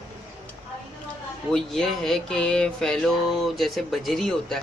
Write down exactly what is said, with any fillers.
वो ये है कि फैलो जैसे बजरी होता है,